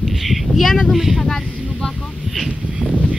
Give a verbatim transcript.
Για να δούμε τι θα κάνεις, Λουμπάκο.